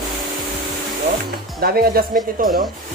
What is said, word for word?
No? Daming adjustment nito, no?